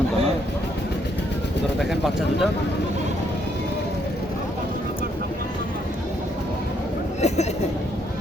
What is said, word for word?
দেখেন বাচ্চা দুটা